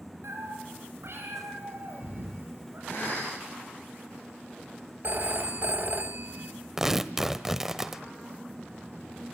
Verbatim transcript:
(no speech)